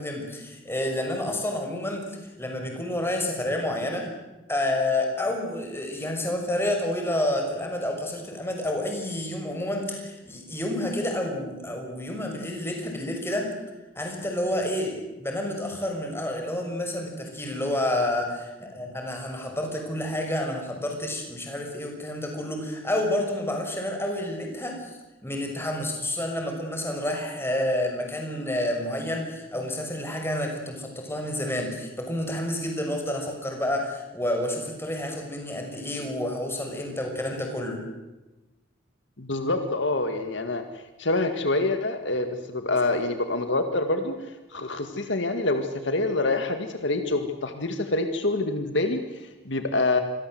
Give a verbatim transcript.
مهم آه، لان انا اصلا عموما لما بيكون ورايا سفريه معينه، آه، او يعني سواء سفريه طويله الامد او قصيره الامد او اي يوم عموما، يومها كده او او يومها بالليل، ليلتها بالليل كده، عارف انت اللي هو ايه، بنام متاخر من اللي هو مثلا التفكير اللي هو انا انا حضرت كل حاجه، انا ما حضرتش مش عارف ايه والكلام ده كله، او برضه ما بعرفش انام قوي ليلتها من التحمس، خصوصا لما اكون مثلا رايح آه، مكان آه، معين او مسافر لحاجه انا كنت مخطط لها من زمان، بكون متحمس جدا وافضل افكر بقى و- واشوف الطريق هياخد مني قد ايه وهوصل امتى والكلام ده كله. بالظبط اه يعني انا شبهك شويه آه، بس ببقى يعني ببقى متوتر برضو، خ- خصيصا يعني لو السفريه اللي رايحه دي سفريه شغل. تحضير سفريه الشغل بالنسبه لي بيبقى